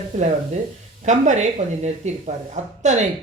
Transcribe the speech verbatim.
இடத்துல வந்து கம்பரே கொஞ்சம் நிறுத்தியிருப்பார். அத்தனை